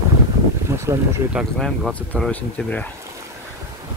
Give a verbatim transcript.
Мы с вами уже и так знаем двадцать второе сентября.